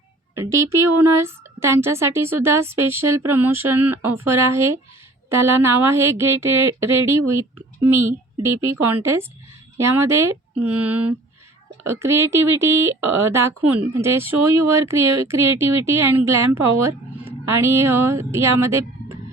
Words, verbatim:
D P owners त्यांच्यासाठी सुद्धा special promotion offer आहे. त्याला नाव आहे get ready with me D P contest. यामध्ये क्रिएटिव्हिटी दाखवून म्हणजे show your क्रिए creativity and glam power आणि यामध्ये